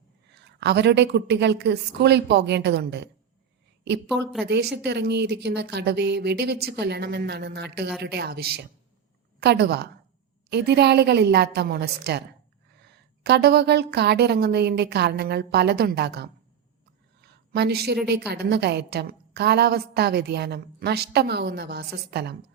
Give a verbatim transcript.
അവരുടെ കുട്ടികൾക്ക് സ്കൂളിൽ പോകേണ്ടതുണ്ട്. ഇപ്പോൾ പ്രദേശത്തിറങ്ങിയിരിക്കുന്ന കടുവയെ വെടിവെച്ച് കൊല്ലണമെന്നാണ് നാട്ടുകാരുടെ ആവശ്യം. കടുവ എതിരാളികളില്ലാത്ത മൊണസ്റ്റർ. കടുവകൾ കാടിറങ്ങുന്നതിന്റെ കാരണങ്ങൾ പലതുണ്ടാകാം. മനുഷ്യരുടെ കടന്നുകയറ്റം, കാലാവസ്ഥാ വ്യതിയാനം, നഷ്ടമാവുന്ന വാസസ്ഥലം,